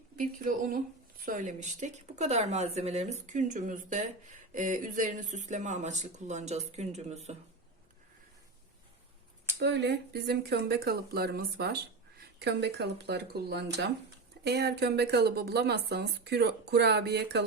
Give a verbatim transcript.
bir kilo unu söylemiştik. Bu kadar malzemelerimiz. Küncümüzde e, üzerini süsleme amaçlı kullanacağız küncümüzü. Böyle bizim kömbe kalıplarımız var. Kömbe kalıpları kullanacağım. Eğer kömbe kalıbı bulamazsanız kurabiye kalıbı